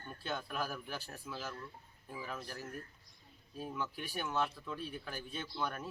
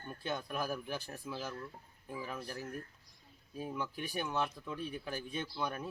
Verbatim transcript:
ముఖ్య సలహాదారు రుద్రాక్ష నరసింహ గారు రావడం జరిగింది. మాకు తెలిసిన వార్తతోటి ఇది ఇక్కడ విజయ్ కుమార్ అని